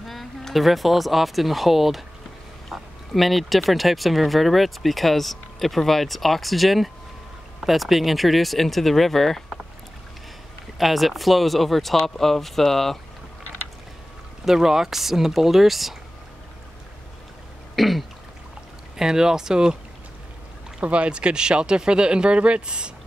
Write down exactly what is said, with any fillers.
Mm-hmm. The riffles often hold many different types of invertebrates because it provides oxygen that's being introduced into the river as it flows over top of the the rocks and the boulders. And it also provides good shelter for the invertebrates